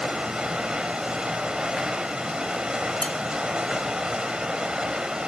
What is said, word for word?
(no speech)